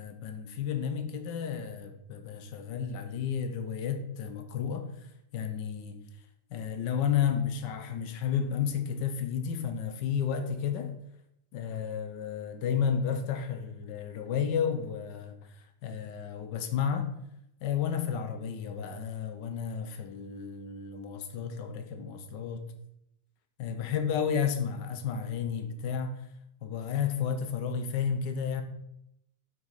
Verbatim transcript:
بن- في برنامج كده ب- بشغل عليه روايات مقروءة يعني. آه، لو انا مش ع- مش حابب امسك كتاب في ايدي، فانا في وقت كده آه، دايما بفتح الرواية و آه، وبسمعها آه، وانا في العربية بقى، وانا في المواصلات لو راكب مواصلات. آه، بحب أوي أسمع أسمع أغاني بتاع، وببقى قاعد في وقت فراغي فاهم كده يعني.